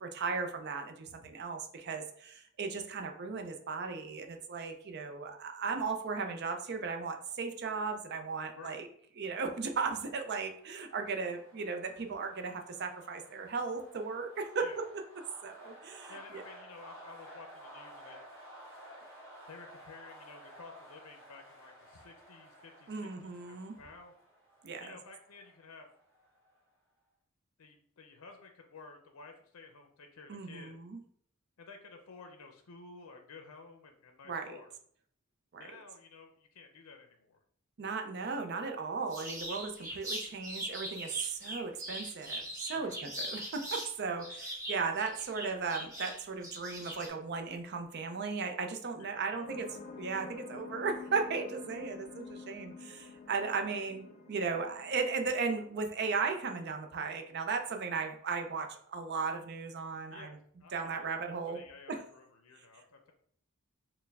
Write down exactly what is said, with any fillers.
retire from that and do something else because it just kind of ruined his body. And it's like, you know, I- I'm all for having jobs here, but I want safe jobs and I want like, you know, jobs that like are gonna, you know, that people aren't gonna have to sacrifice their health to work. So, And, yeah. and you know, I, I was watching the news and they, they were comparing, you know, the cost of living back in like the sixties, fifties, sixties versus Hmm. now. You know, Yes. back then you could have the the husband could work, the wife would stay at home, take care of the kid, Hmm. and they could afford, you know, school, a good home, and, and nice car. Right. Right. Now, you know, you can't do that anymore. Not, no, not at all. I mean, the world has completely changed. Everything is so expensive, so expensive. So, yeah, that sort of um, that sort of dream of like a one income family, I, I just don't know. I don't think it's. Yeah, I think it's over. I hate to say it. It's such a shame. I, I mean, you know, and, and, the, and with A I coming down the pike, now that's something I I watch a lot of news on. Yeah, I'm I, down that I've been rabbit following hole. A I for over a year now. I, I,